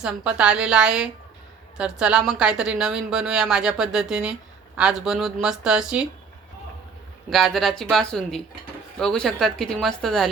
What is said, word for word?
संपत आलेला आहे. तर चला मग काहीतरी नवीन बनवूया माझ्या पद्धतीने. आज बनवूत मस्त अशी गाजराची बासुंदी. बघू शकतात किती मस्त झाली.